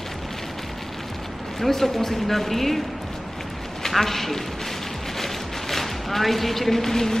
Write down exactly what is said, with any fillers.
Não estou conseguindo abrir. Achei. Ai, gente, ele é muito lindo.